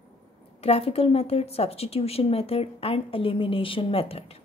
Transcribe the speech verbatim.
graphical method, substitution method, and elimination method.